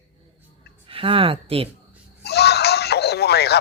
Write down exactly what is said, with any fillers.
ห้าเจ็ดพกคู่ไหมครับ